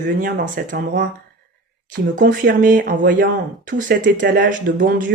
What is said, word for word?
venir dans cet endroit, qui me confirmait en voyant tout cet étalage de bon Dieu